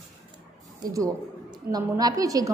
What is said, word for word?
જુઓ નમૂનો આપ્યો છે